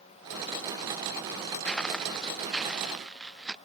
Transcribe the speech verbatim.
(no speech)